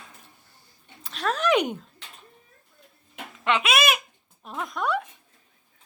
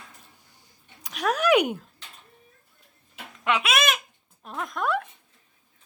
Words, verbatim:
Hi. Uh-huh. Uh-huh.